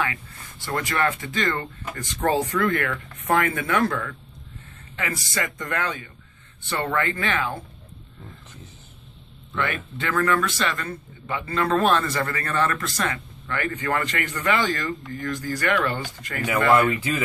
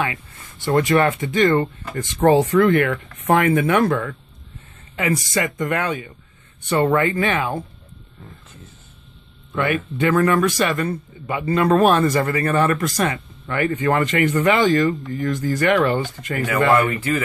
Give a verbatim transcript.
So what you have to do is scroll through here, find the number, and set the value. So right now, oh, right, yeah. dimmer number seven, button number one is everything at one hundred percent. Right? If you want to change the value, you use these arrows to change the value. Now, while we do that,